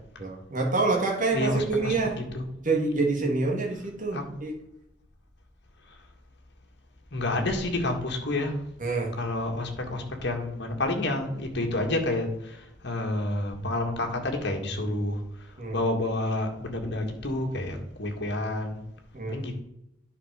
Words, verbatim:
Nggak, nggak tahu lah kakak yang Iya ngasih ospek kuliah. ospek gitu. Jadi jadi seniornya di situ. Ap- Di- nggak ada sih di kampusku ya. eh, Kalau ospek-ospek yang mana paling yang itu-itu aja kayak eh, pengalaman kakak tadi kayak disuruh hmm, bawa-bawa benda-benda gitu kayak kue-kuean paling hmm. gitu.